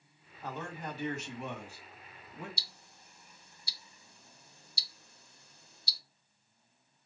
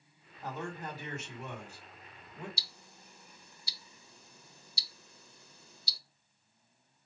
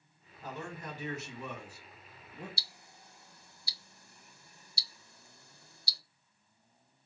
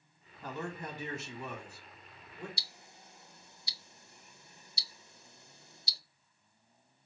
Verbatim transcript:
I learned how dear she was. What